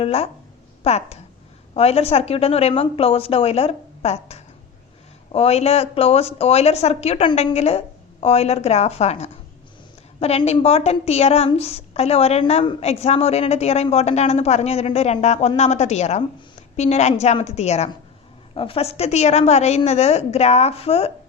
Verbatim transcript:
Path. Euler circuit എന്ന് പറയുമ്പം closed Euler path. Euler close Euler circuit ഉണ്ടെങ്കിൽ Euler ഗ്രാഫാണ്. അപ്പോൾ രണ്ട് ഇമ്പോർട്ടൻറ്റ് തിയറംസ്, അതിൽ ഒരെണ്ണം എക്സാം ഓറിയൻറ്റഡ് തിയറം ഇമ്പോർട്ടൻ്റ് ആണെന്ന് പറഞ്ഞു തന്നിട്ടുണ്ട്. രണ്ടാം ഒന്നാമത്തെ തിയറം, പിന്നെ ഒരു അഞ്ചാമത്തെ തിയറം. ഫസ്റ്റ് തിയറം പറയുന്നത് ഗ്രാഫ്